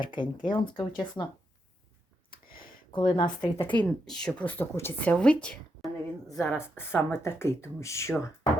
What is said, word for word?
Я вам скажу чесно, коли настрій такий, що просто хочеться вить, у мене він зараз саме такий, тому що